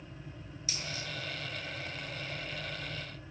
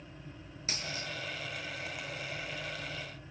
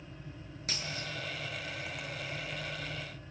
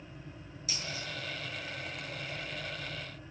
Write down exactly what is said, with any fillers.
(no speech)